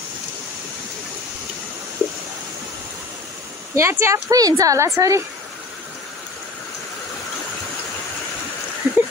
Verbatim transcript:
यहाँ च्याफै हिँड्छ होला छोरी